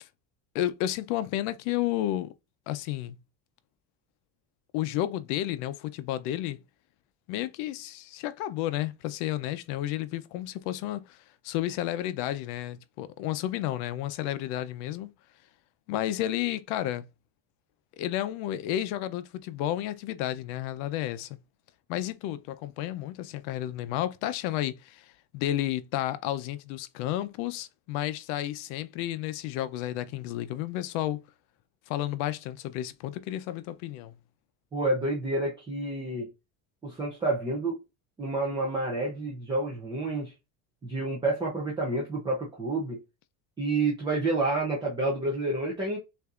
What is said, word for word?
Eu, eu sinto uma pena que o, assim, o jogo dele, né, o futebol dele, meio que se acabou, né? Pra ser honesto, né? Hoje ele vive como se fosse uma subcelebridade, né? Tipo, uma sub não, né? Uma celebridade mesmo. Mas ele, cara, ele é um ex-jogador de futebol em atividade, né? A realidade é essa. Mas e tu? Tu acompanha muito, assim, a carreira do Neymar? O que tá achando aí dele tá ausente dos campos, mas tá aí sempre nesses jogos aí da Kings League? Eu vi um pessoal falando bastante sobre esse ponto, eu queria saber tua opinião. Pô, é doideira que o Santos está vindo numa, numa maré de de jogos ruins, de um péssimo aproveitamento do próprio clube. E tu vai ver lá na tabela do Brasileirão, ele tá em